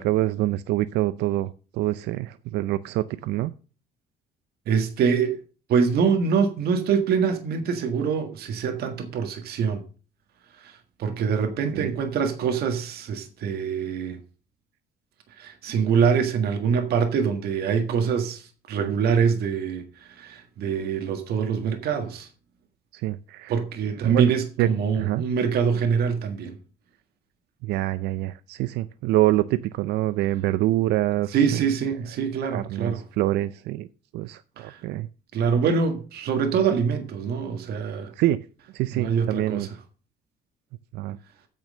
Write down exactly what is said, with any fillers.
Chicago es donde está ubicado todo, todo ese reloj exótico, ¿no? Este, pues no, no, no estoy plenamente seguro si sea tanto por sección, porque de repente Ok. encuentras cosas, este, singulares en alguna parte donde hay cosas regulares de, de los, todos los mercados, Sí. porque también Bueno, es ya, como ajá. un mercado general también. Ya, ya, ya. Sí, sí. Lo, lo típico, ¿no? De verduras, Sí, sí, sí, este, sí, claro, carnes, claro, flores y pues. Ok. claro. Bueno, sobre todo alimentos, ¿no? O sea, Sí, sí, no sí. hay otra También. cosa. Ah,